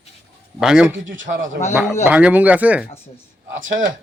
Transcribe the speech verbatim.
ভাঙে কিছু ছাড় আছে ভাঙে ভুঙ্গে আছে আছে